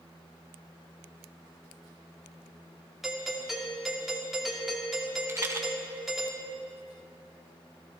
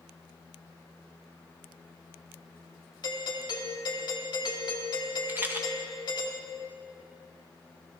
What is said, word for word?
(no speech)